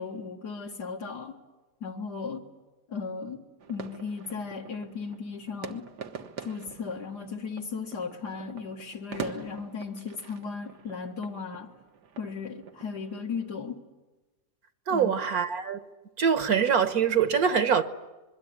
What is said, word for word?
有五个小岛，然后呃，你可以在 Airbnb 上注册，然后就是一艘小船，有十个人，然后带你去参观蓝洞啊，或者是还有一个绿洞。但我还就很少听说，真的很少